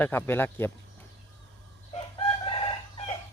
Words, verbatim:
นะครับเวลาเก็บ